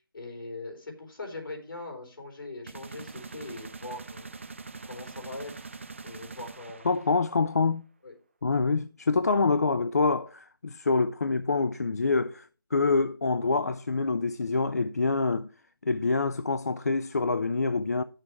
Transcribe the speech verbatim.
Et c'est pour ça j'aimerais bien changer changer ce fait et voir, heu, comment ça va être et voir, Je heu comprends, je comprends. oui, Ouais, oui, je suis totalement d'accord avec toi sur le premier point où tu me dis euh, que on doit assumer nos décisions et bien, et bien se concentrer sur l'avenir ou bien